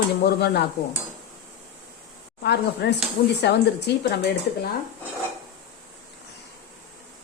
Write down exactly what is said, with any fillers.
கொஞ்சம் மொறுமொறுன்னு ஆக்குவோம். பாருங்க ஃப்ரெண்ட்ஸ், பூந்தி செவந்துருச்சு. இப்போ நம்ம எடுத்துக்கலாம்.